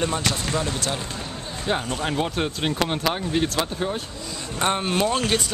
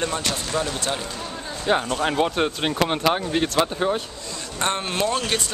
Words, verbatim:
Mannschaft, für alle Beteiligten. Ja, noch ein Wort äh, zu den kommenden Tagen. Wie geht's weiter für euch? Ähm, morgen geht's